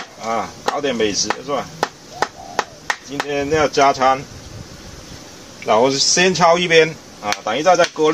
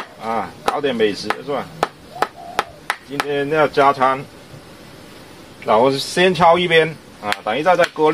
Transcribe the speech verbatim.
啊，搞点美食是吧？今天要加餐，然后先焯一边啊，等一下再锅。